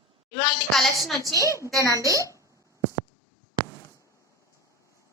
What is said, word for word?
ఇవాళ కలెక్షన్ వచ్చి ఇదేనండి.